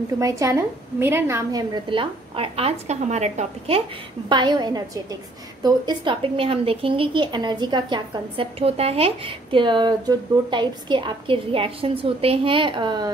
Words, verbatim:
To my channel. मेरा नाम है अमृतला और आज का हमारा टॉपिक है बायो एनर्जेटिक्स। तो इस टॉपिक में हम देखेंगे कि एनर्जी का क्या कंसेप्ट होता है, जो दो टाइप्स के आपके रिएक्शंस होते हैं